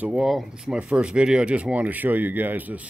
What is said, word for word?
The wall. This is my first video. I just wanted to show you guys this.